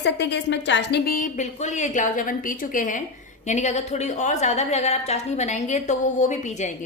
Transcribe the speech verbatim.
सकते हैं कि इसमें चाशनी भी बिल्कुल ये गुलाब जामुन पी चुके हैं, यानी कि अगर थोड़ी और ज्यादा भी अगर आप चाशनी बनाएंगे तो वो वो भी पी जाएंगे।